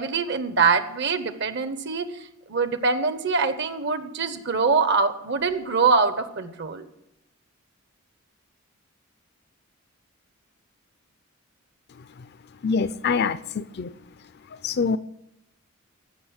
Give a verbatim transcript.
believe in that way dependency would dependency I think would just grow out wouldn't grow out of control. Yes, I accept you. So